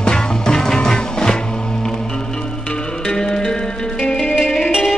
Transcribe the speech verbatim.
(no speech)